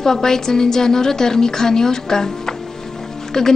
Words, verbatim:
Պապայի ծննդյան օրը դեռ մի քանի օր կա։